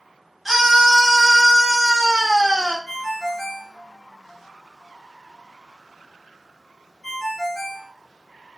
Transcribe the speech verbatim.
(no speech)